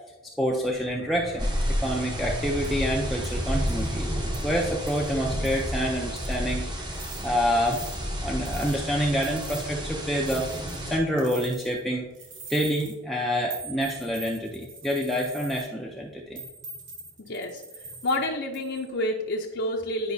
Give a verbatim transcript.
Sports social interaction, economic activity, and cultural continuity. Whereas approach demonstrates and understanding, uh, un- understanding that infrastructure plays a central role in shaping daily uh, national identity, daily life and national identity. Yes, modern living in Kuwait is closely linked